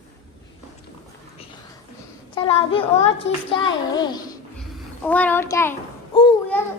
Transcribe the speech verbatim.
चलो अभी और चीज क्या है? और और क्या है? ओ यार